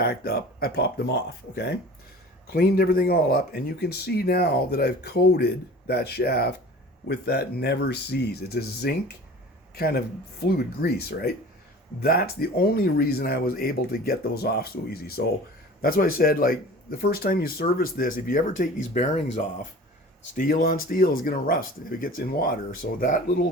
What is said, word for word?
act up, I popped them off, okay? Cleaned everything all up, and you can see now that I've coated that shaft with that Never Seize. It's a zinc kind of fluid grease, right? That's the only reason I was able to get those off so easy. So that's why I said, like, the first time you service this, if you ever take these bearings off, steel on steel is going to rust if it gets in water. So that little